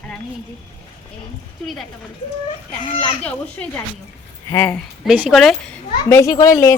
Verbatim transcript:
আর আমি এই যে এই চুড়িদারটা পরেছি, কেমন লাগছে অবশ্যই জানিও। হ্যাঁ, বেশি করে বেশি করে লেস